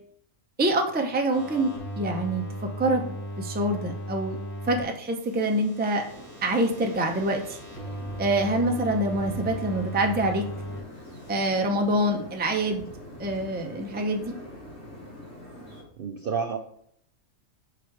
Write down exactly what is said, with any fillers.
إيه أكتر حاجة ممكن يعني تفكّرك بالشعور ده، أو فجأة تحس كده إن أنت عايز ترجع دلوقتي؟ آآ هل مثلًا المناسبات لمّا بتعدّي عليك، آآ رمضان، الأعياد، آآ الحاجات دي؟ بصراحة